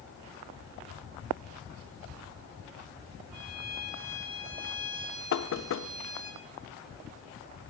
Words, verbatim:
(no speech)